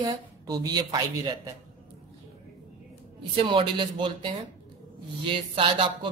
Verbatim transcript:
है तो भी ये फाइव ही रहता है। इसे मॉड्यूलस बोलते हैं। ये शायद आपको